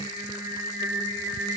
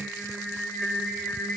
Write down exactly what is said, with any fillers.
(no speech)